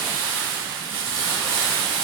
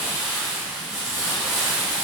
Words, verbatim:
(no speech)